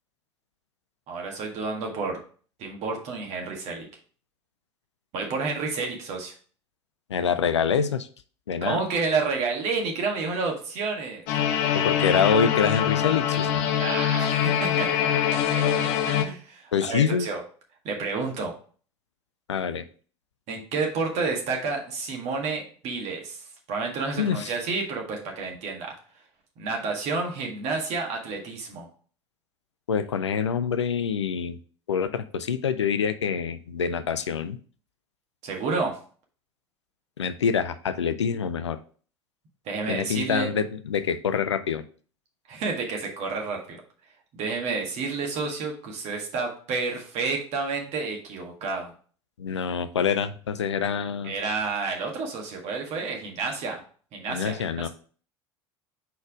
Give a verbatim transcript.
Ahora estoy dudando por Tim Burton y Henry Selick. Voy por Henry Selick, socio. Me la regalé, socio. De nada. ¿Cómo que me la regalé? Ni creo me dijo las opciones. Porque era obvio que era Henry Selick, socio. Pues sí. Socio, le pregunto. Hágale. ¿En qué deporte destaca Simone Biles? Probablemente no se pronuncia así, pero pues para que la entienda. Natación, gimnasia, atletismo. Pues con ese nombre y por otras cositas, yo diría que de natación. ¿Seguro? Mentira, atletismo mejor. Déjeme decirle... De, de que corre rápido. De que se corre rápido. Déjeme decirle, socio, que usted está perfectamente equivocado. No, ¿cuál era? Entonces era... Era el otro, socio. ¿Cuál fue? Gimnasia. Gimnasia. Gimnasia, no.